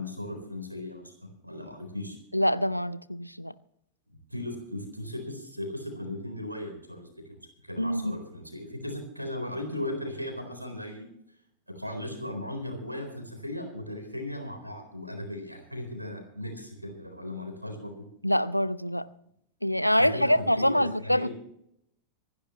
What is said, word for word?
الصورة الفرنسية أصلا ولا ما عملتيش؟ لا أنا ما عملتوش لا. دي الفرنسية قصة مدينتين دي رواية تشارلز ديكنز بتتكلم عن الثورة الفرنسية، في كذا كذا قريت روايات تاريخية بقى مثلا زي قاعدة عشرة الأربعون، هي رواية فلسفية وتاريخية مع بعض وأدبية، يعني حاجة كده ميكس كده، ولا ما قريتهاش برضه؟ لا برضه لا. يعني أنا